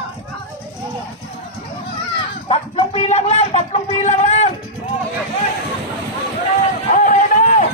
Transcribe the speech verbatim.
Tatlong bilang lang, tatlong bilang lang.